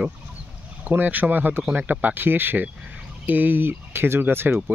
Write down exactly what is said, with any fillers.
কোনো এক সময় হয়তো কোনো একটা পাখি এসে এই খেজুর গাছের উপর